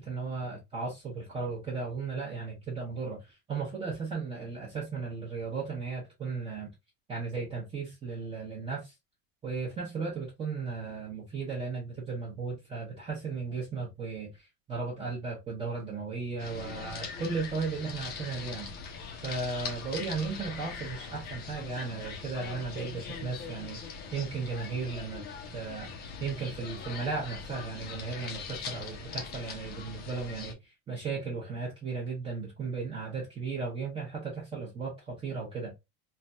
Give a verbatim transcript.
إن هو التعصب الكروي وكده أظن لأ يعني بتبقى مضرة، هو المفروض أساسًا الأساس من الرياضات إن هي بتكون يعني زي تنفيس لل للنفس، وفي نفس الوقت بتكون مفيدة لإنك بتبذل مجهود، فبتحسن من جسمك وضربات قلبك والدورة الدموية وكل الفوايد اللي إحنا عارفينها دي يعني. فباقول يعني يمكن التعصب مش أحسن حاجة يعني، غير كده اللي أنا بقيت باشوف ناس يعني يمكن جماهير لمّا ت يمكن في ال في الملاعب نفسها يعني الجماهير لمّا بتخسر أو بتحصل يعني بالنسبة لهم يعني مشاكل وخناقات كبيرة جدًا بتكون بين أعداد كبيرة، ويمكن حتى تحصل إصابات خطيرة وكده.